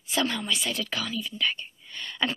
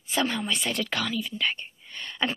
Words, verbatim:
Somehow my sight had gone even dagger. I'm